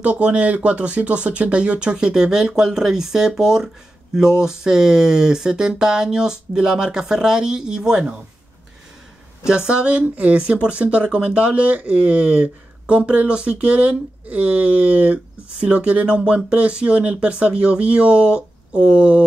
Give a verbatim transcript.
con el cuatrocientos ochenta y ocho G T B, el cual revisé por los eh, setenta años de la marca Ferrari. Y bueno, ya saben, eh, cien por ciento recomendable. Eh, cómprenlo si quieren, eh, si lo quieren a un buen precio en el Persa Bio Bio o